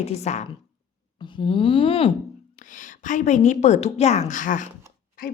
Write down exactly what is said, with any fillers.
ที่สามไพ่ใบนี้เปิดทุกอย่างค่ะ